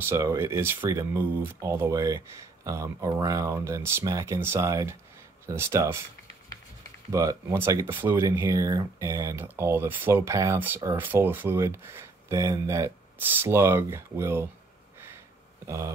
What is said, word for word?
so it is free to move all the way um, around and smack inside the stuff. But once I get the fluid in here and all the flow paths are full of fluid, then that slug will uh,